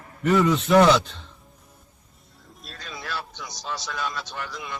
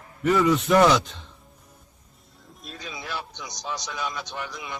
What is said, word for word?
Buyur üstad. İyiydim, ne yaptın? Sağ selamet vardın mı?